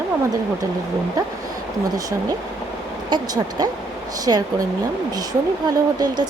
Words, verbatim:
আমাদের হোটেলের রুমটা তোমাদের সঙ্গে এক ঝটকায় শেয়ার করে নিলাম। ভীষণই ভালো হোটেলটা